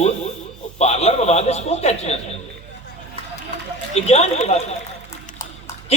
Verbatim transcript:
Parlour में बाद इसको क्या चीज ज्ञान की बात है।